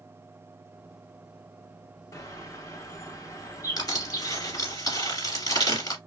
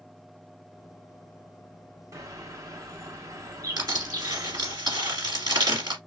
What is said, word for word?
(no speech)